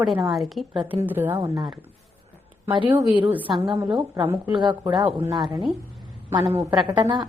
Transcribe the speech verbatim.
పడిన వారికి ప్రతినిధులుగా ఉన్నారు మరియు వీరు సంఘములో ప్రముఖులుగా కూడా ఉన్నారని మనము ప్రకటన